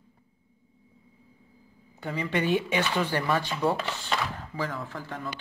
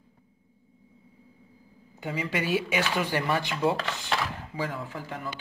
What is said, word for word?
También pedí estos de Matchbox. Bueno, me faltan otros.